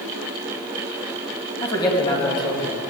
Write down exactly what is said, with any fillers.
I forget about that.